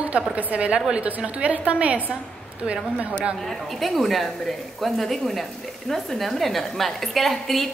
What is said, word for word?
Me gusta porque se ve el arbolito. Si no estuviera esta mesa, tuviéramos mejor ángulo. Y tengo un hambre. Cuando digo un hambre, no es un hambre normal, es que las tripas